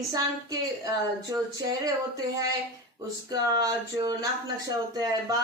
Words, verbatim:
इंसान के जो चेहरे होते हैं, उसका जो नाक नक्शा होता है,